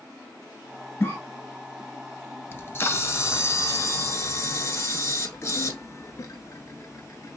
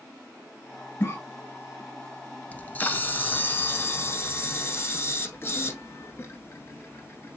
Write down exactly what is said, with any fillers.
(no speech)